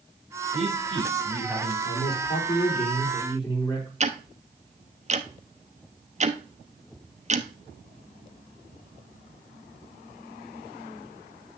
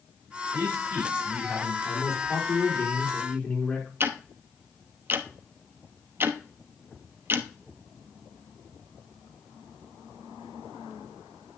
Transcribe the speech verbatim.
This week we have our most popular game for evening rec.